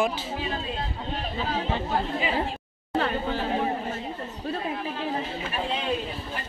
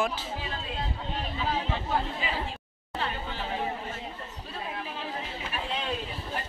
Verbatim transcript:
What?